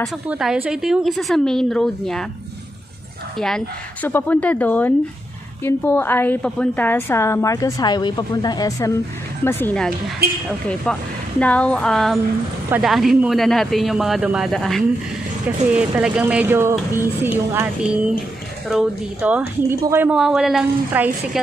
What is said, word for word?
Pasok po tayo. So, ito yung isa sa main road niya. Yan. So, papunta doon, yun po ay papunta sa Marcos Highway, papuntang S M Masinag. Okay po. Now, um, padaanin muna natin yung mga dumadaan. Kasi talagang medyo busy yung ating road dito. Hindi po kayo mawawala ng tricycle